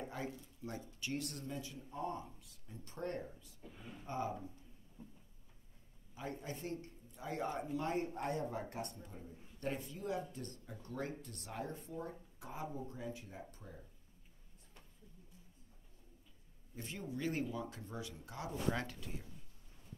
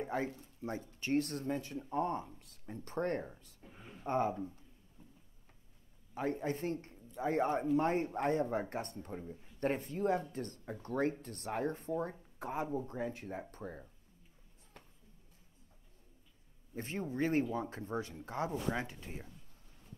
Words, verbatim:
I like Jesus mentioned alms and prayers. Um, I I think I, I my I have a Augustine point of view that if you have des a great desire for it, God will grant you that prayer. If you really want conversion, God will grant it to you.